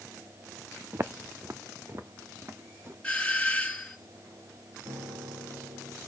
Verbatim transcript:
(no speech)